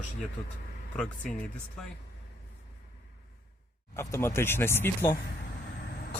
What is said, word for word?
Є тут проекційний дисплей, автоматичне світло,